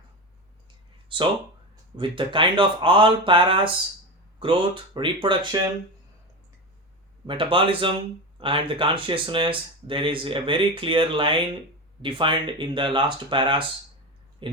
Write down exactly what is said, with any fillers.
So, with the kind of all paras, growth, reproduction, metabolism and the consciousness, there is a very clear line defined in the last paras